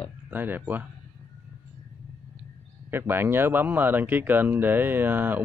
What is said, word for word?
Thấy đẹp quá. Các bạn nhớ bấm đăng ký kênh để ủng